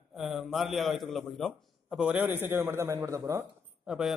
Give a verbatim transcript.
மாறிலியாக வைத்துக் கொள்ள போகிறோம். அப்போ ஒரே ஒரு இசைக்கருவி மட்டும் தான் பயன்படுத்த போகிறோம். அப்போ